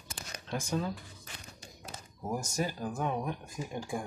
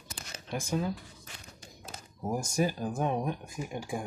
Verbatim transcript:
حسنا، وسيء ضوء في الكهرباء.